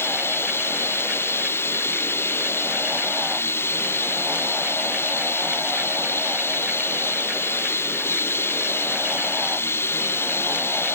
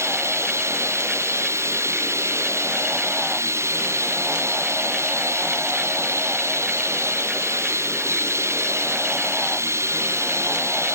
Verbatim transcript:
(no speech)